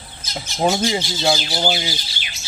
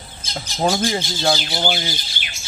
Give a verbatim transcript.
ਹੁਣ ਵੀ ਅਸੀਂ ਜਾਗ ਪਾਵਾਂਗੇ।